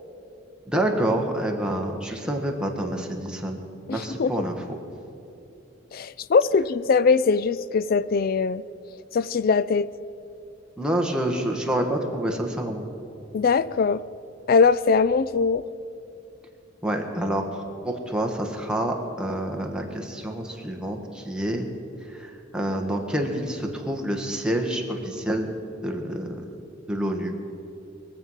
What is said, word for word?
D'accord, eh ben, je savais pas Thomas Edison. Merci pour l'info. Je pense que tu le savais, c'est juste que ça t'est euh, sorti de la tête. Non, je, je, je l'aurais pas trouvé, sincèrement. D'accord. Alors c'est à mon tour. Ouais, alors pour toi, ça sera euh, la question suivante qui est euh, dans quelle ville se trouve le siège officiel de, de, de l'ONU?